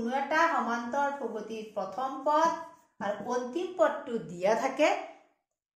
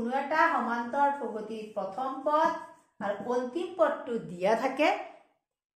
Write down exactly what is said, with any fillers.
কোনো এটা সমান্তৰ প্ৰগতিৰ প্ৰথম পদ আৰু অন্তিম পদটো দিয়া থাকে